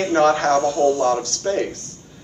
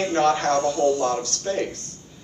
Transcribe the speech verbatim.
not have a whole lot of space.